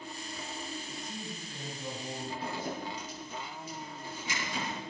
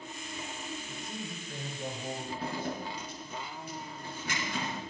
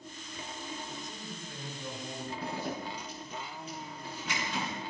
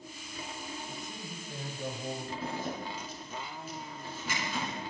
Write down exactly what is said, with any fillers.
It's easy to hold the whole